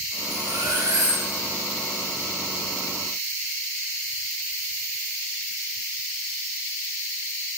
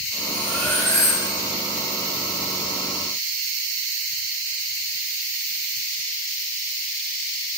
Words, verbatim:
(no speech)